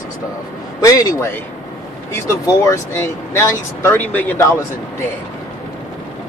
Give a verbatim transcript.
and stuff. But anyway, he's divorced and now he's thirty million dollars in debt.